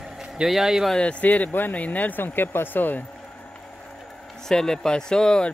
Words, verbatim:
Yo ya iba a decir, bueno, ¿y Nelson qué pasó? Se le pasó el